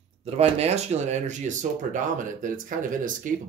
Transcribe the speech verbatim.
The divine masculine energy is so predominant that it's kind of inescapable.